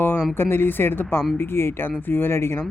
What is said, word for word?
അപ്പോൾ നമുക്കെന്തായാലും ഈ സൈഡത്ത് പമ്പിക്ക് കയറ്റാം, ഫ്യൂവൽ അടിക്കണം.